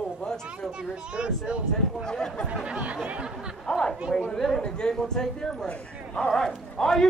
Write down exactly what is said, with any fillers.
A bunch of filthy rich carousel will take one of them. I like the way you do it. The game will take their money. All right. Are you